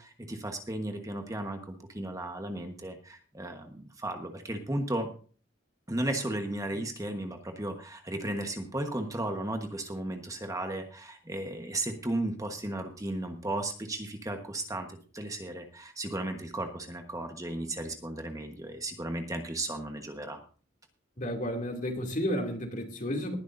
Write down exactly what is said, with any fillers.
e ti fa spegnere piano piano anche un pochino la la mente, ehm, fallo, perché il punto non è solo eliminare gli schermi, ma proprio riprendersi un po' il controllo, no, di questo momento serale, ehm, e se tu imposti una routine un po' specifica, costante tutte le sere, sicuramente il corpo se ne accorge e inizia a rispondere meglio e sicuramente anche il sonno ne gioverà. Beh, guarda, mi hai dato dei consigli veramente preziosi, sop